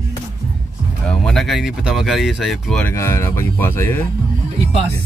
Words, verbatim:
uh, Mana kali ini pertama kali saya keluar dengan abang ipar saya. Ipas